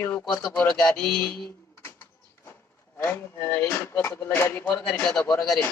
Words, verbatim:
কত বড় গাড়ি, এই যে কতগুলো গাড়ি, বড় গাড়িটা দাও, বড় গাড়ি।